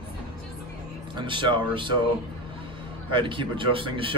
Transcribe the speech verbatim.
in the shower, so I had to keep adjusting the shower.